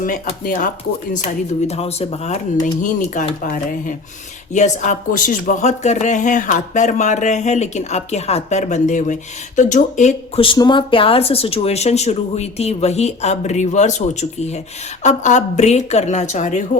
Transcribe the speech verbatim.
में अपने आप को इन सारी दुविधाओं से बाहर नहीं निकाल पा रहे हैं। यस, आप कोशिश बहुत कर रहे हैं, हाथ पैर मार रहे हैं, लेकिन आपके हाथ पैर बंधे हुए। तो जो एक खुशनुमा प्यार से सिचुएशन शुरू हुई थी वही अब रिवर्स हो चुकी है। अब आप ब्रेक करना चाह रहे हो